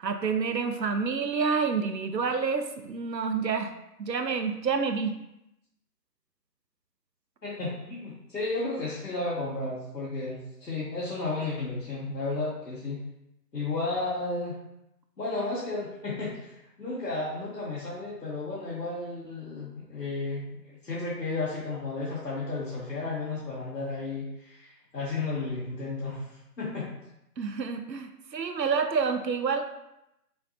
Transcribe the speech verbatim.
a tener en familia, individuales, no, ya, ya me, ya me vi. Sí, yo creo que sí la voy a comprar, porque sí, es una buena inversión, la verdad que sí. Igual, bueno, es que nunca, nunca me sale, pero bueno, igual eh, siempre he querido así como de esas tablitas de surfear, al menos para andar ahí haciendo el intento. Sí, me late, aunque igual